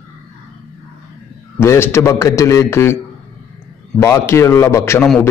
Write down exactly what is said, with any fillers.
waste ബക്കറ്റിലേക്ക് ബാക്കിയുള്ള ഭക്ഷണം ഉപയോഗിച്ച്